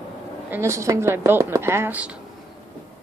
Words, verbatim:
And this is things I built in the past.